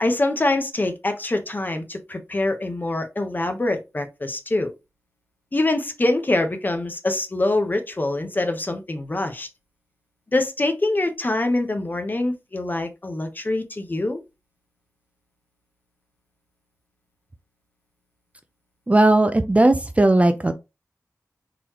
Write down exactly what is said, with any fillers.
I sometimes take extra time to prepare a more elaborate breakfast too. Even skincare becomes a slow ritual instead of something rushed. Does taking your time in the morning feel like a luxury to you? Well, it does feel like a